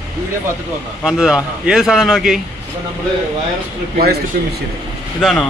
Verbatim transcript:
വന്നതാ? ഏത് സാധനം നോക്കി? ഇതാണോ?